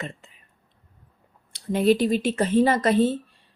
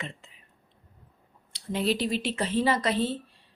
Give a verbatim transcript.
करता है। नेगेटिविटी कहीं ना कहीं